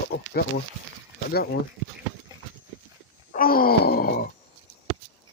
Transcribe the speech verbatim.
Oh, got one. I got one. Oh,